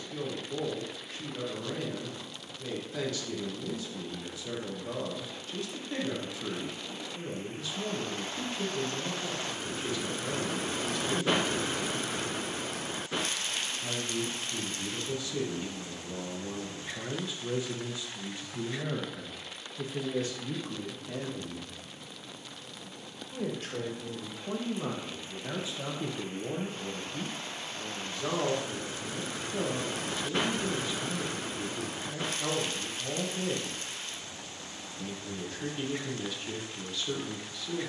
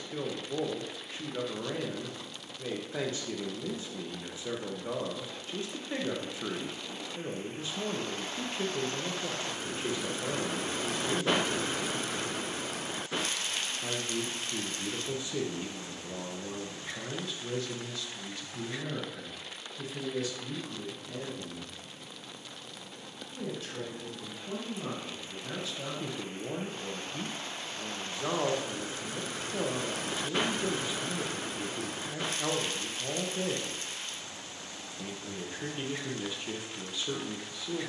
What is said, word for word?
Still full, she got ran, made Thanksgiving mincemeat at several dogs, chased a pig up a tree. And only this morning, two chickens and a duck chased a family. Highgate is a beautiful city along one of the finest residence streets in America, containing Euclid Avenue. We have traveled over twenty miles without stopping for one or eat, and resolved to club with the packed elephant all day. When you're tricky to mischief to a certain facility.